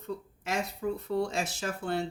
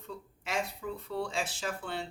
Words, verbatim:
as fruitful as shuffling